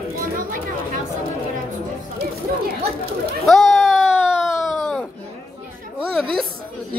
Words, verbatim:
Well, not like how a house someone would have school. Yeah. Oh! Look at this.